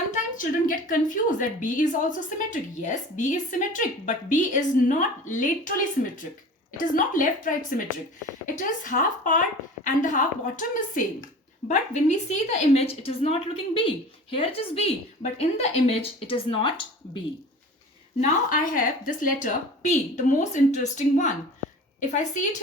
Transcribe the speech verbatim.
Sometimes children get confused that B is also symmetric. Yes, B is symmetric, but B is not laterally symmetric. It is not left-right symmetric. It is half part and the half bottom is same. But when we see the image, it is not looking B. Here it is B, but in the image, it is not B. Now I have this letter P, the most interesting one. If I see it